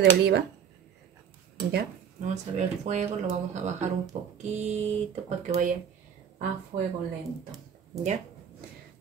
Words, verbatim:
de oliva. Ya, vamos a ver el fuego, lo vamos a bajar un poquito para que vaya a fuego lento. Ya,